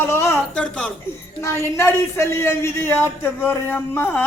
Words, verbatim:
நான் என்னடி சொல்லி என் விதி ஆட்ட போறேன் அம்மா.